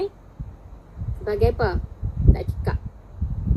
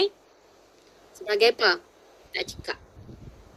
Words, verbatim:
Sebagai apa? Nak cakap